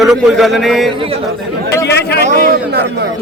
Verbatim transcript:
ਚਲੋ ਕੋਈ ਗੱਲ ਨਹੀਂ।